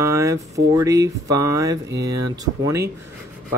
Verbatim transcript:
forty-five, and twenty.